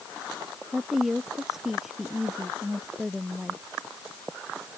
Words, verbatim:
Let the yoke of speech be easy, and its burden light.